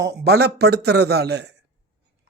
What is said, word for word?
பலப்படுத்துறதால